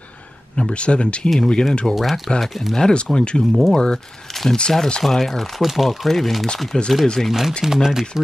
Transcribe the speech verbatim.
Number seventeen, we get into a rack pack, and that is going to more than satisfy our football cravings because it is a nineteen ninety-three